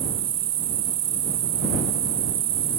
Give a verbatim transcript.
(no speech)